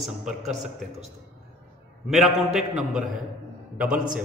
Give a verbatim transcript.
संपर्क कर सकते हैं दोस्तों। मेरा कॉन्टैक्ट नंबर है डबल सेवन